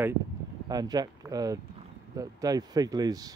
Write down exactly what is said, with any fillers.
And Jack, uh, Dave Figley's